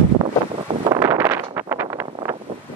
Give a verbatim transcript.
(no speech)